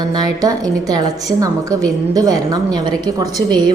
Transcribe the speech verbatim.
നന്നായിട്ട് ഇനി തിളച്ച് നമുക്ക് വെന്ത് വരണം. ഞവരയ്ക്ക് കുറച്ച് വേവ്